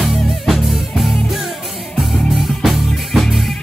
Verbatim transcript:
(no speech)